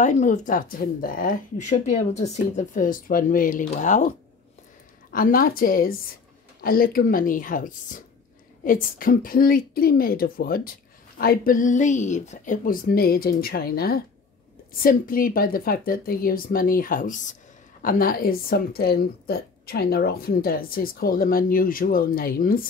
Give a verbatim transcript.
I moved that in there. You should be able to see the first one really well. And that is a little money house. It's completely made of wood. I believe it was made in China, simply by the fact that they use money house. And that is something that China often does, is call them unusual names.